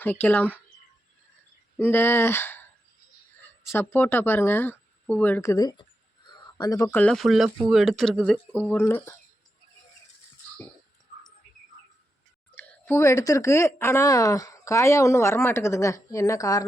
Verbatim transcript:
வைக்கலாம். இந்த சப்போட்டா பாருங்கள் பூ எடுக்குது, அந்த பக்கம்லாம் ஃபுல்லாக பூ எடுத்துருக்குது. ஒவ்வொன்று பூ எடுத்துருக்கு, ஆனால் காயாக ஒன்றும் வரமாட்டேங்குதுங்க. என்ன காரணம்?